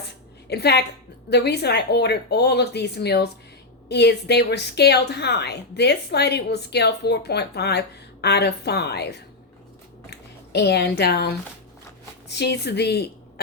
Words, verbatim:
in fact, the reason I ordered all of these meals is they were scaled high. This lady was scaled four point five out of five. And um, she's the